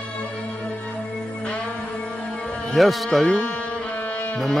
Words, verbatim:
Я стою на